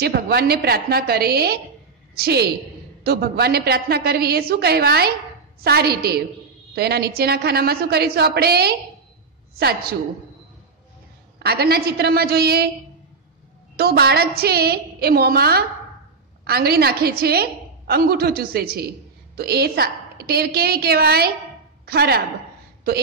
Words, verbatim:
જે ભગવાનને પ્રાર્થના કરે છે. તો ભગવાનને પ્રાર્થના કરવી એ શું કહેવાય? સારી ટેવ. તો એના નીચેના ખાનામાં શું કરીશું આપણે? સાચું. આગળના ચિત્રમાં જોઈએ તો બાળક છે એ મોંમાં આંગળી નાખે છે, અંગૂઠો ચૂસે છે. તો એ ટેવ કેવી કહેવાય? ખરાબ.